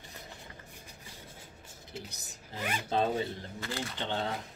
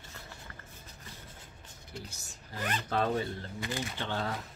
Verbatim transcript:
is ang towel, lamig, tsaka